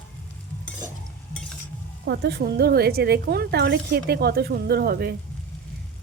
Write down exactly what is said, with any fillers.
কত সুন্দর হয়েছে দেখুন, তাহলে খেতে কত সুন্দর হবে।